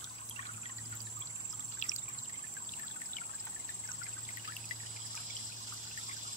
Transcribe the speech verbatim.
(no speech)